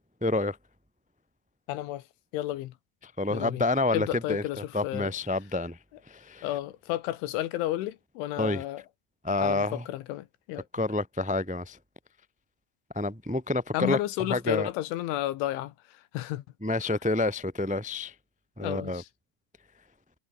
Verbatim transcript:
ايه رأيك؟ انا موافق، يلا بينا. خلاص، يلا ابدأ بينا، انا ولا ابدأ طيب تبدأ كده، انت؟ شوف. طب اه ماشي، هبدأ انا. آه، فكر في سؤال كده وقول لي طيب. وانا على ما آه افكر انا كمان، يلا. افكر لك في حاجة مثلا. انا ب- ممكن افكر اهم حاجة لك بس في قول لي حاجة. اختيارات عشان انا ضايعة. ماشي، ما تقلقش ما تقلقش. اه آه ماشي.